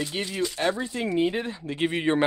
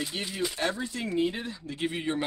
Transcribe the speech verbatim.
They give you everything needed. They give you your